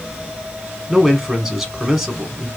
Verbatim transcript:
No inference is permissible